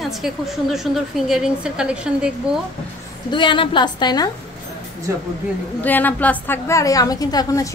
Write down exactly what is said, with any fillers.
আজকে খুব সুন্দর সুন্দর ফিঙ্গার রিংসের কালেকশন দেখবো। দুই আনা প্লাস, তাই না? দুই আনা প্লাস থাকবে। আর আমি কিন্তু এখন